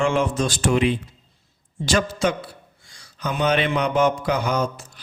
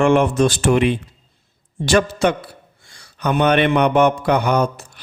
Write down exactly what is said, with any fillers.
moral of the story, जब तक हमारे माँ बाप का हाथ